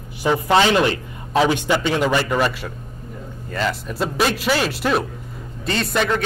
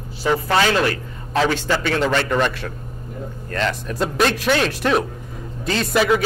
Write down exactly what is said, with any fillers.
So finally, are we stepping in the right direction? Yeah. Yes. It's a big change too. Desegregation.